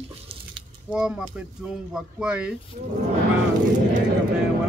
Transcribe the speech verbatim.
forma petum wakwai ma